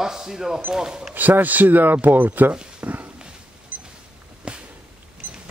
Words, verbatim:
Sassi della porta. Sassi della porta.